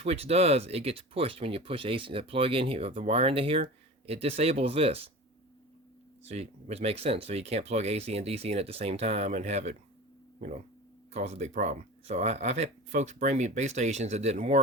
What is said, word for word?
switch does, it gets pushed when you push A C, the plug in here, the wire into here, it disables this. So you, which makes sense. So you can't plug A C and D C in at the same time and have it, you know, cause a big problem. So I, I've had folks bring me base stations that didn't work.